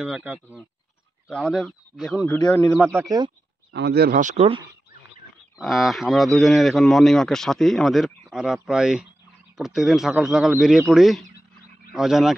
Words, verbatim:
তো আমাদের দেখুন ভিডিও নির্মাতাকে আমাদের ভাস্কর, আমরা দুজনের এখন মর্নিং ওয়াকের সাথী আমাদের, আমরা প্রায় প্রত্যেকদিন সকাল সকাল বেরিয়ে পড়ি অজানা